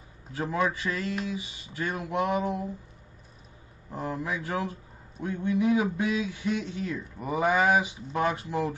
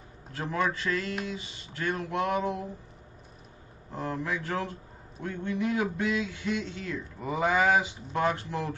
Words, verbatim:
Jamar Chase, Jalen Waddle, uh, Mac Jones. We, we need a big hit here. Last box mojo.